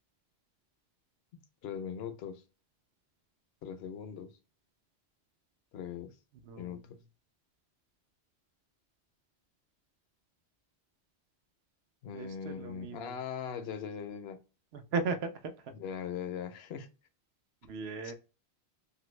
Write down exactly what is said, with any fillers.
Tres minutos, tres segundos, tres No, minutos. esto lo Eh, mide. ah, ya, ya, ya, ya, ya. Ya, ya, ya. Bien.